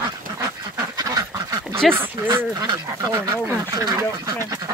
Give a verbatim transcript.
Just. Over and over, I'm sure we don't spend